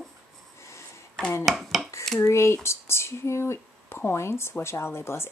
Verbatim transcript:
and create two points, which I'll label as